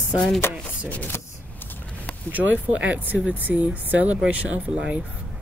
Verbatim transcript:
Sun Dancers. Joyful activity, celebration of life.